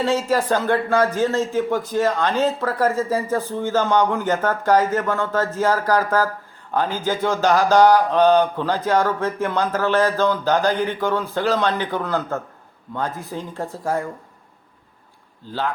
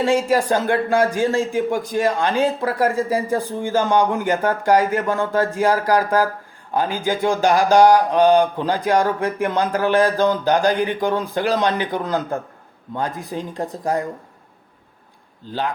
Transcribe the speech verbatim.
नाही त्या संघटना, जे नाही ते पक्ष अनेक प्रकारच्या त्यांच्या सुविधा मागून घेतात, कायदे बनवतात, जी आर काढतात आणि ज्याच्यावर दहा दहा खुनाचे आरोप आहेत ते मंत्रालयात जाऊन दादागिरी करून सगळं मान्य करून आणतात. माजी सैनिकाचं काय हो? लाख